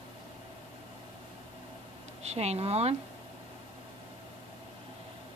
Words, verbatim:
Shine them on.